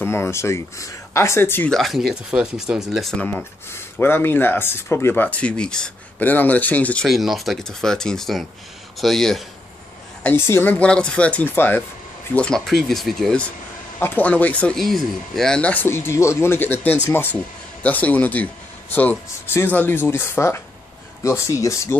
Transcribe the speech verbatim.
tomorrow and show you. I said to you that I can get to thirteen stones in less than a month. When I mean that, it's probably about two weeks. But then I'm going to change the training after I get to thirteen stone. So yeah. And you see, remember when I got to thirteen five, if you watch my previous videos, I put on the weight so easy. Yeah, and that's what you do. You want, you want to get the dense muscle. That's what you want to do. So as soon as I lose all this fat, you'll see your, your